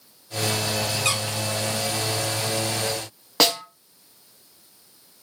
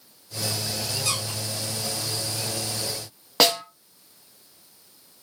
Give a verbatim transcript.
(no speech)